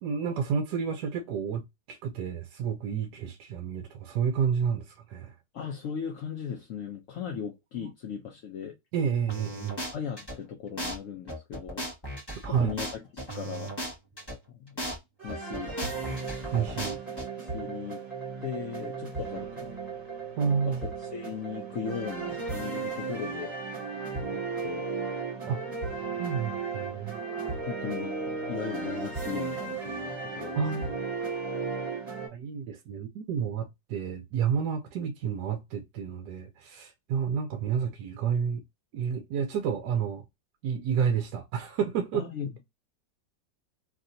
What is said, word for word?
なんかその吊り橋は結構大きくて、すごくいい景色が見えるとか、そういう感じなんですかね。あ、そういう感じですね。もうかなり大きい吊り橋で、ええええええ。綾ってところにあるんですけど、はい。宮崎市から西西に行って、ちょっとはるかあなんか北西に行くようなところで、あ、うん。本当にいわゆる夏みたいな感じで。あ、いいですね。海もあって、山のアクティビティもあってっていうので、いや、なんか宮崎意外、いいや、ちょっとあの、い意外でした。あ、い